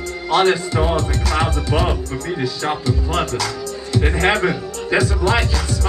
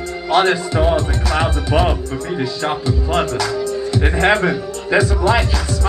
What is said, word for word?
All the stars and clouds above for me to shop and plunder. In heaven, there's some light and smile.